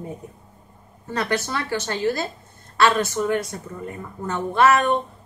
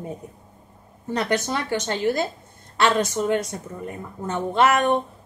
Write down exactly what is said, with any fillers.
medio. Una persona que os ayude a resolver ese problema. Un abogado,